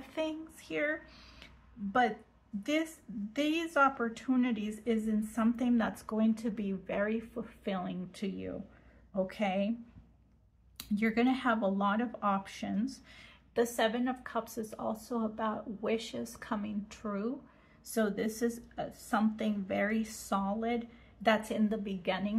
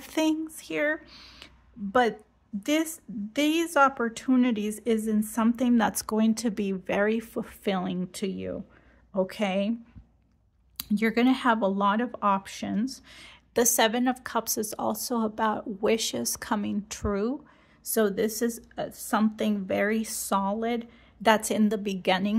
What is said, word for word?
things here, but this these opportunities is in something that's going to be very fulfilling to you, okay? You're going to have a lot of options. The Seven of Cups is also about wishes coming true. So this is uh, something very solid that's in the beginning